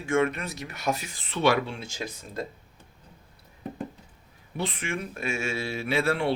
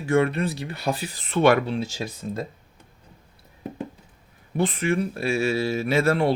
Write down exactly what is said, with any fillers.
Gördüğünüz gibi hafif su var bunun içerisinde. Bu suyun e, neden olduğunu